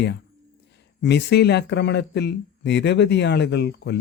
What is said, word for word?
Missile ആക്രമണത്തിൽ നിരവധി ആളുകൾ കൊല്ലപ്പെട്ടു.